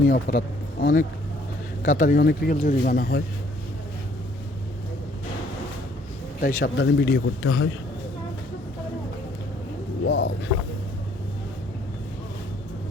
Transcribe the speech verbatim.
অপরাধ, অনেক কাতারি অনেক রিয়াল জরিমানা হয়, তাই সাবধানে ভিডিও করতে হয়। ওয়াও।